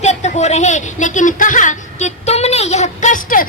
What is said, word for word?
व्यक्त हो रहे, लेकिन कहा कि तुमने यह कष्ट